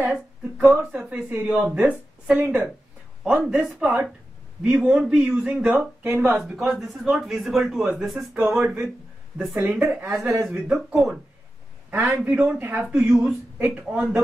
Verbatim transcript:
as the curved surface area of this cylinder. On this part, we won't be using the canvas because this is not visible to us. This is covered with the cylinder as well as with the cone, and we don't have to use it on the